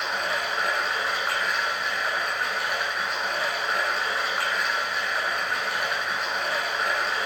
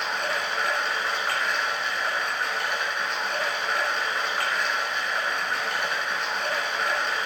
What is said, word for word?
(no speech)